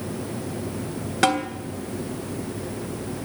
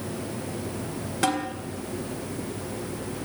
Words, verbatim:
(no speech)